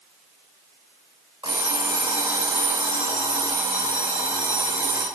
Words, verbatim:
(no speech)